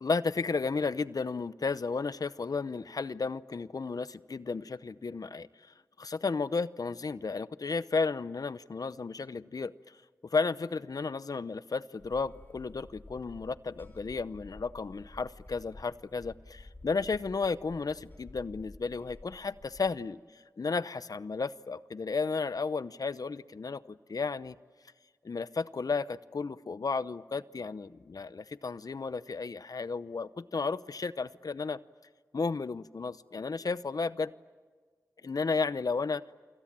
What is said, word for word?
والله ده فكرة جميلة جدًا وممتازة، وأنا شايف والله إن الحل ده ممكن يكون مناسب جدًا بشكل كبير معايا، خاصةً موضوع التنظيم ده، أنا كنت شايف فعلًا إن أنا مش منظَّم بشكل كبير، وفعلًا فكرة إن أنا أنظَّم الملفات في دراج وكل درج يكون مرتب أبجديًا من رقم من حرف كذا لحرف كذا، ده أنا شايف إن هو هيكون مناسب جدًا بالنسبة لي، وهيكون حتى سهل إن أنا أبحث عن ملف أو كده، لإن أنا الأول مش عايز أقول لِك إن أنا كنت يعني الملفات كلّها كانت كلّه فوق بعضه، وكانت يعني لا لا في تنظيم ولا في أي حاجة، وكنت معروف في الشركة على فكرة إن أنا مهمل ومش منظم، يعني أنا شايف والله بجد إن أنا يعني لو أنا